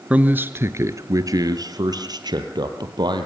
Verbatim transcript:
From this ticket, which is first checked up by